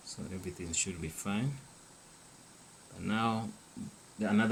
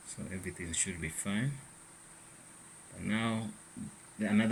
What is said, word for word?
So everything should be fine. But now the another